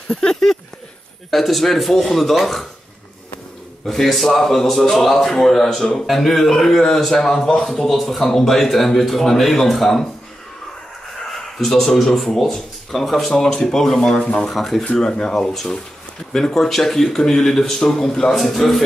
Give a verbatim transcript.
Het is weer de volgende dag. We gingen slapen, het was wel zo laat geworden en zo. En nu, nu uh, zijn we aan het wachten totdat we gaan ontbijten en weer terug naar Nederland gaan. Dus dat is sowieso verrot. We gaan nog even snel langs die polenmarkt, maar we gaan geen vuurwerk meer halen of zo. Binnenkort checken, kunnen jullie de stookcompilatie terugvinden.